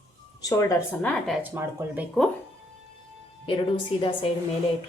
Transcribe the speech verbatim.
ಶೋಲ್ಡರ್ಸನ್ನು attach ಮಾಡ್ಕೊಳ್ಬೇಕು. ಎರಡು ಸೀದಾ ಸೈಡ್ ಮೇಲೆ ಇಟ್ಟು